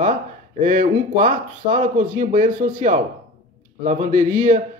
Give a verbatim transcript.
tá? É, um quarto, sala, cozinha, banheiro social, lavanderia,